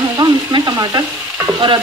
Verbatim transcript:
होगा हम इसमें टमाटर और